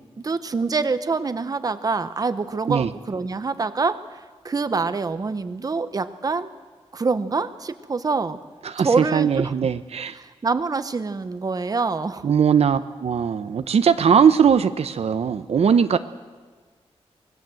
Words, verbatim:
또 중재를 처음에는 하다가 "아이 뭐 그런 거 갖고 네. 그러냐." 하다가 그 말에 어머님도 약간 '그런가?' 싶어서 저를 세상에. 네. 나무라시는 거예요. 어머나. 와 어 진짜 당황스러우셨겠어요. 어머니까